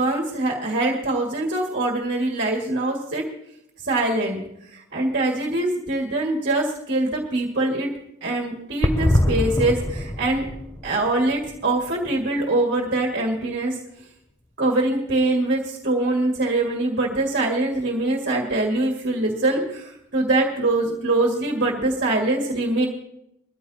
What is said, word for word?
once ha- held thousands of ordinary lives now sit silent. And tragedies didn't just kill the people, it emptied the spaces, and all it's often rebuilt over that emptiness, covering pain with stone and ceremony. But the silence remains, I tell you, if you listen to that close, closely, but the silence remains.